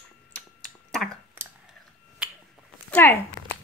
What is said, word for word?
Tak. Cześć.